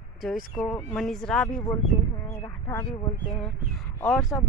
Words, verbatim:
जो इसको मनिजरा भी बोलते हैं, राठा भी बोलते हैं और सब